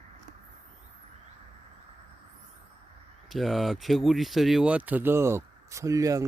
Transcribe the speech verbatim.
자, 개구리소리와 더덕, 설량